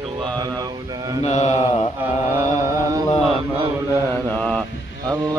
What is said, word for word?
الله مولانا الله مولانا الله